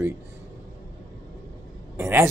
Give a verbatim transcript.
And that's